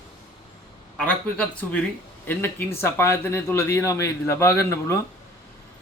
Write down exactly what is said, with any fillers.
අරක්කු එකත් සුපිරි. එන්න කින් සපායතනය තුළ තියෙනවා මේ ලබා ගන්න පුළුවන්.